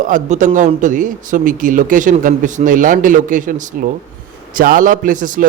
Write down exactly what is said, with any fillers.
అద్భుతంగా ఉంటుంది. సో మీకు ఈ లొకేషన్ కనిపిస్తుంది. ఇలాంటి లొకేషన్స్లో చాలా ప్లేసెస్లో